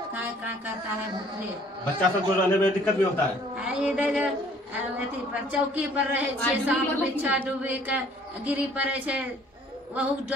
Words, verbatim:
काय काय करता है भूखले। बच्चा सबको रहने में दिक्कत भी होता है। इधर पर चौकी पर रहे छे, सांप बिच्छा डूबे गिरी पड़े छे, वहु